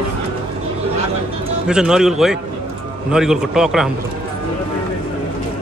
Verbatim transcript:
यो चाहिँ नरिवलको है, नरिवलको टक्रा हाम्रो।